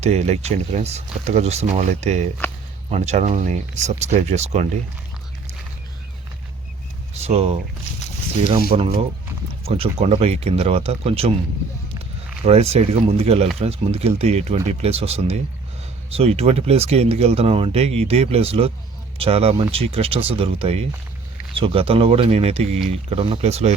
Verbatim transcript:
అయితే లైక్ చేయండి ఫ్రెండ్స్. కొత్తగా చూస్తున్న వాళ్ళైతే మన ఛానల్ని సబ్స్క్రైబ్ చేసుకోండి. సో శ్రీరాంపురంలో కొంచెం కొండపైకి ఎక్కిన తర్వాత కొంచెం రైట్ సైడ్గా ముందుకు వెళ్ళాలి ఫ్రెండ్స్. ముందుకు వెళ్తే ఎటువంటి ప్లేస్ వస్తుంది. సో ఇటువంటి ప్లేస్కి ఎందుకు వెళ్తున్నాం అంటే ఇదే ప్లేస్లో చాలా మంచి క్రిస్టల్స్ దొరుకుతాయి. సో గతంలో కూడా నేనైతే ఇక్కడ ఉన్న ప్లేస్లో